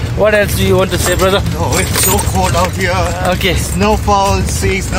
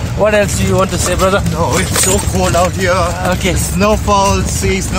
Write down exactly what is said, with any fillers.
What else do you want to say, brother? No, it's so cold out here. Okay. Snowfall, sea, snow.